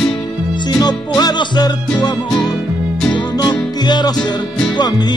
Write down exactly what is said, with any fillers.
Si no puedo ser tu amor, yo no quiero ser tu amigo.